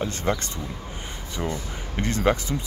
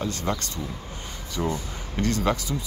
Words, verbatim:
alles Wachstum. So, in diesem Wachstum